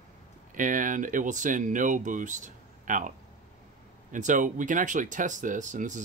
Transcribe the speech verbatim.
and it will send no boost out. And so we can actually test this, and this is